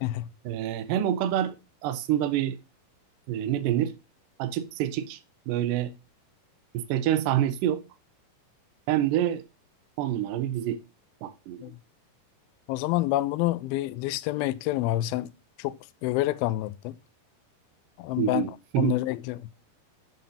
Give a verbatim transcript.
Ee, hem o kadar aslında bir e, ne denir? Açık seçik böyle müstehcen sahnesi yok. Hem de on numara bir dizi baktığında. O zaman ben bunu bir listeme eklerim abi. Sen çok överek anlattın. Ama ben Hmm. onları eklerim.